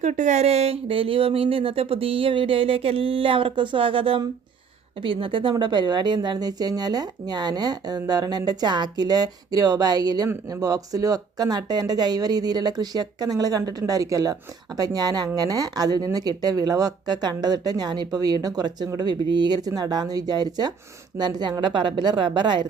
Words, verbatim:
കൂട്ടുകാരെ, ഡെയിലി വോമിൻ്റെ ഇന്നത്തെ പുതിയ വീഡിയോയിലേക്ക് എല്ലാവർക്കും സ്വാഗതം. അപ്പോൾ ഇന്നത്തെ നമ്മുടെ പരിപാടി എന്താണെന്ന് വെച്ച് കഴിഞ്ഞാൽ, ഞാൻ എന്താ പറയുക എൻ്റെ ചാക്കിൽ, ഗ്രോ ബാഗിലും ബോക്സിലും ഒക്കെ നട്ട് എൻ്റെ ജൈവ രീതിയിലുള്ള കൃഷിയൊക്കെ നിങ്ങൾ കണ്ടിട്ടുണ്ടായിരിക്കുമല്ലോ. അപ്പം ഞാൻ അങ്ങനെ അതിൽ നിന്ന് കിട്ടിയ വിളവൊക്കെ കണ്ടതിട്ട് ഞാനിപ്പോൾ വീണ്ടും കുറച്ചും കൂടി വിപുലീകരിച്ച് നടാമെന്ന് വിചാരിച്ച്. എന്നിട്ട് ഞങ്ങളുടെ പറമ്പിൽ റബ്ബറായിരുന്നു.